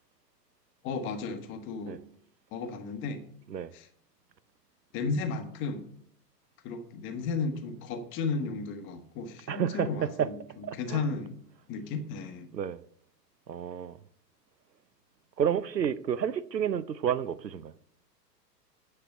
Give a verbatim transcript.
어, 맞아요. 네, 저도 먹어봤는데 네. 냄새만큼 그렇게 냄새는 좀 겁주는 용도인 것 같고 실제로 맛은 좀 괜찮은 느낌? 네. 네. 어, 그럼 혹시 그 한식 중에는 또 좋아하는 거 없으신가요?